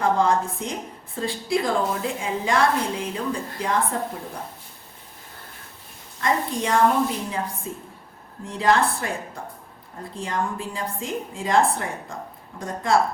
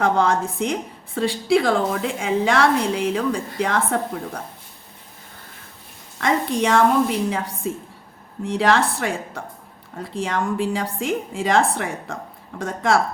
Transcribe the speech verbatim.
തവാദിസി സൃഷ്ടികളോട് എല്ലാ നിലയിലും വ്യത്യാസപ്പെടുക. അൽ കിയാമും ബിൻ നഫ്സി നിരാശ്രയത്വം. അൽ കിയാമും ബിൻ നഫ്സി നിരാശ്രയത്വം. അപ്പോൾ ഇതൊക്കെ